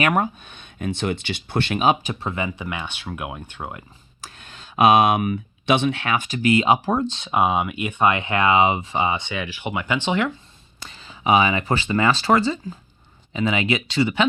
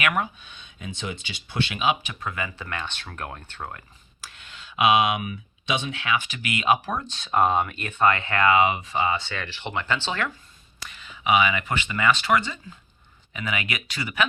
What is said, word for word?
camera, and so it's just pushing up to prevent the mass from going through it. Um, doesn't have to be upwards. Um, if I have, uh, say I just hold my pencil here, uh, and I push the mass towards it, and then I get to the pencil,